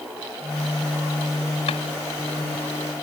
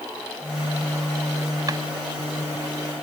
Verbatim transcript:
(no speech)